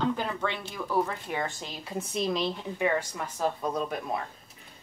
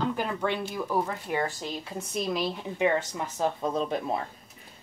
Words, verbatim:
I'm going to bring you over here so you can see me embarrass myself a little bit more.